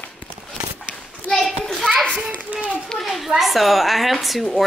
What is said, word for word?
Like the catfish may put it right. So I have to order.